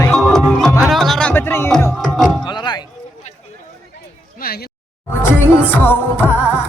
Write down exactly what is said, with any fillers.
Ano, Lara Bedri yun. Lara.